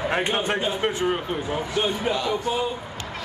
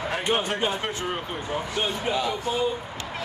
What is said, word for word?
Hey, go take a picture real quick, bro. So you got your phone?